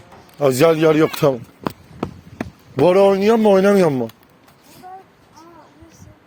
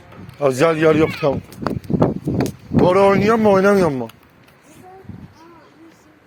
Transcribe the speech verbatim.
Özel yer yapacağım. Bu ara oynayalım mı oynamıyor mu?